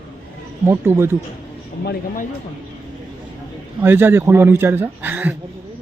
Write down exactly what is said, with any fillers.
મોટું બધું અમારી કમાઈ છે પણ હજાર ખોલવાનું વિચારે છે